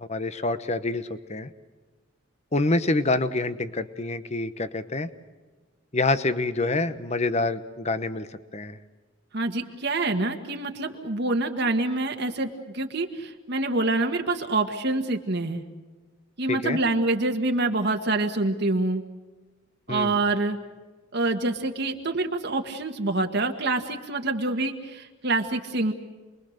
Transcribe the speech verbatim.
हमारे शॉर्ट्स या रील्स होते हैं, उनमें से भी गानों की हंटिंग करती हैं कि क्या कहते हैं, यहाँ से भी जो है मज़ेदार गाने मिल सकते हैं। हाँ जी, क्या है ना कि मतलब वो ना गाने में ऐसे, क्योंकि मैंने बोला ना मेरे पास ऑप्शंस इतने हैं कि ठीक है? मतलब लैंग्वेजेस भी मैं बहुत सारे सुनती हूँ। हुँ, और अ, जैसे कि तो मेरे पास ऑप्शंस बहुत है, और क्लासिक्स मतलब जो भी क्लासिक सिंग